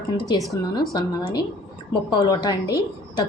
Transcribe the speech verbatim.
కింద చేసుకున్నాను సన్నగాని ముప్పావు లోట అండి